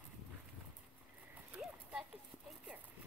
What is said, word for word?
See, that's a stinker.